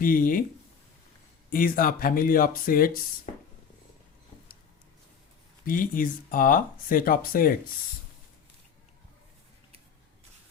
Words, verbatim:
P is a family of sets. P is a set of sets.